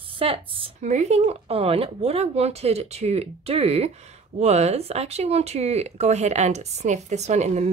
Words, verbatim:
sets. Moving on, what I wanted to do was I actually want to go ahead and sniff this one in the